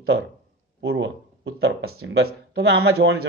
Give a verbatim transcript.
ઉત્તર, પૂર્વ, ઉત્તર, પશ્ચિમ, બસ. તો હવે આમાં જોવાની